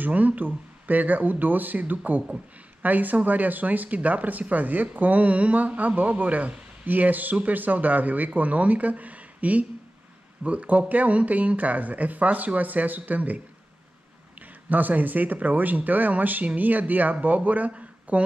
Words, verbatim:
junto pega o doce do coco. Aí são variações que dá para se fazer com uma abóbora. E é super saudável, econômica e qualquer um tem em casa. É fácil o acesso também. Nossa receita para hoje, então, é uma chimia de abóbora com